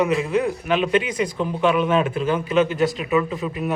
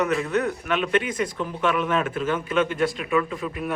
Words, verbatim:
வந்துருக்குது. நல்ல பெரிய சைஸ் கொம்பு காரில் தான் எடுத்திருக்கோம். கிலோக்கு ஜஸ்ட் டுவெல் டு ஃபிஃப்டீன்